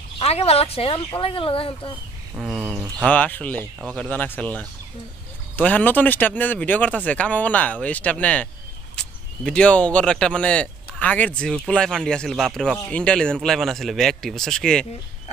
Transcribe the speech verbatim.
আগে ভালো লাগছে এখন পলাই গেল এখন তো হুম হ্যাঁ আসলে আমাকে জানা ছিল না তো এখন নতুন স্টেপ নিয়ে ভিডিও করতেছে কামাবো না ওই স্টেপ নে ভিডিও ওগর একটা মানে আগের যে পোলাই পান্ডি আছিল বাপ রে বাপ ইন্টেলিজেন্ট পোলাই বানাছিল ব্যাকটি বুঝছস কি